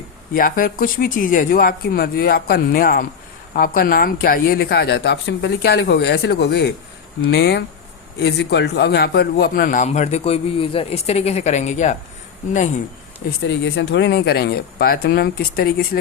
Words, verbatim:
या फिर कुछ भी चीज़ है जो आपकी मर्जी, आपका नाम, आपका नाम क्या ये लिखा आ जाए तो आप सिंपली क्या लिखोगे, ऐसे लिखोगे नेम इज इक्वल टू, अब यहाँ पर वो अपना नाम भर दे कोई भी यूज़र। इस तरीके से करेंगे क्या? नहीं, इस तरीके से थोड़ी नहीं करेंगे। पाइथन में हम किस तरीके से